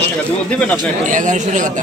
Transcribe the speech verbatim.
এগারোশো টাকা